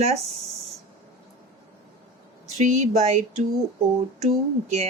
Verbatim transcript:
plus three by two O two gas